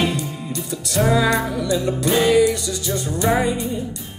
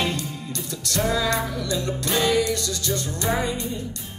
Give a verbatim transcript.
If the time and the place is just right,